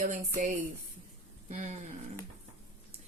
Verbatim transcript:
Feeling safe. Hmm.